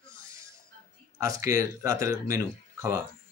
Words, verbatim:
আজকের রাতের মেনু খাওয়া।